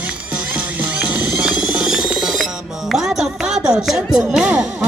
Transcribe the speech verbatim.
Mother, mother, gentlemen.